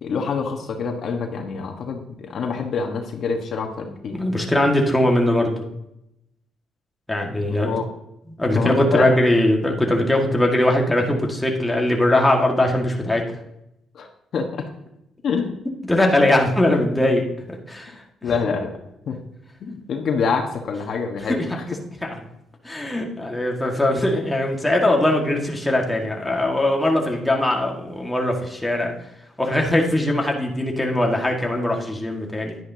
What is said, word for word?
له حاجة خاصة كده في قلبك يعني. أعتقد أنا بحب عن نفسي الجري في الشارع أكتر بكتير. المشكلة عندي تروما منه برضه يعني. اه. قبل كده كنت هو بجري كنت قبل كده كنت بجري، واحد كان راكب موتوسيكل قال لي بالراحة على الأرض عشان مش بتاعتك. تضحك عليا يا عم، أنا متضايق. لا لا لا، يمكن بيعكسك ولا حاجة بيحب. عكسني يا عم. يعني ف... ف... يعني من ساعتها والله ما جريتش في الشارع تاني. آه، مرة في الجامعة ومرة في الشارع، وكان خايف في الجيم حد يديني كلمة ولا حاجة، كمان ما اروحش الجيم تاني.